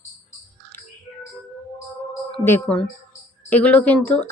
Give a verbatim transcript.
দেখুন এগুলো কিন্তু